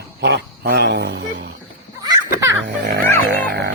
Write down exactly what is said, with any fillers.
Ha ha.